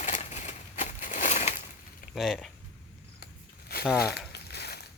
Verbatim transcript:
นี่ถ้า